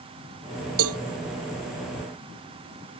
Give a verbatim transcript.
(no speech)